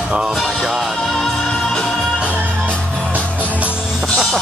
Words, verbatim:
Oh my God.